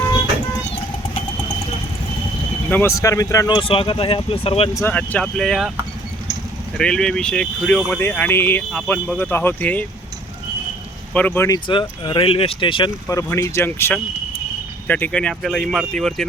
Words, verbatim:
नमस्कार मित्रांनो, स्वागत आहे आपलं सर्वांचं आजच्या आपल्या या रेल्वेविषयक व्हिडिओमध्ये. आणि आपण बघत आहोत हे परभणीचं रेल्वे स्टेशन, परभणी जंक्शन. त्या ठिकाणी आपल्याला इमारतीवरती